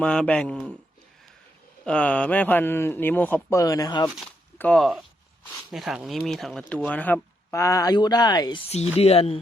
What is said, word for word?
มาแบ่งเอ่อแม่พันธุ์นีโมคอปเปอร์นะครับก็ในถังนี้มีถังละตัวนะครับปลาอายุได้สี่เดือน